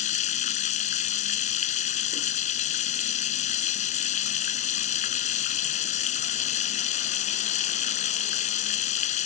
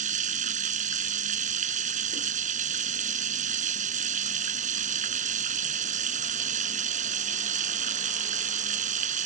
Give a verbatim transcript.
(no speech)